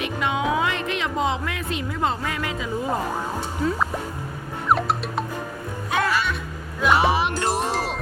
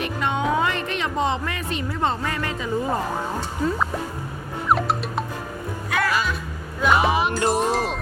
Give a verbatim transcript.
เด็กน้อยก็อย่าบอกแม่สิไม่บอกแม่แม่จะรู้หรอลองดู